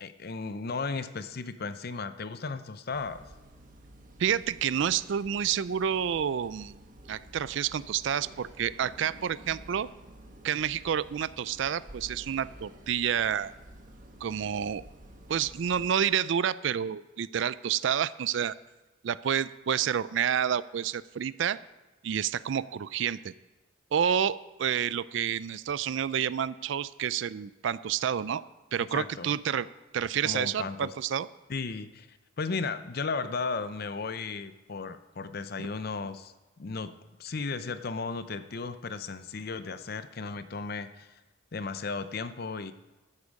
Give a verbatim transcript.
En- no en específico encima. ¿Te gustan las tostadas? Fíjate que no estoy muy seguro a qué te refieres con tostadas, porque acá, por ejemplo, acá en México una tostada pues es una tortilla como, pues no, no diré dura, pero literal tostada, o sea, la puede, puede ser horneada o puede ser frita y está como crujiente. O eh, lo que en Estados Unidos le llaman toast, que es el pan tostado, ¿no? Pero creo que tú Exacto. te, re- te refieres a Como un eso, al pan pan tostado. tostado. Sí, pues mira, yo la verdad me voy por, por desayunos, no, sí, de cierto modo nutritivos, pero sencillos de hacer, que no me tome demasiado tiempo.